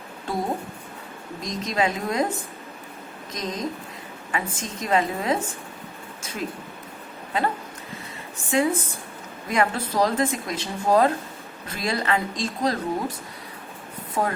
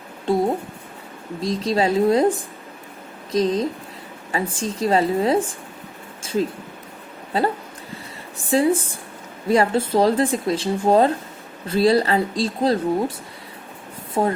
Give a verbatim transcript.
To, B की value is K and C की value is three, है ना. Since we have to solve this equation for real and equal roots, for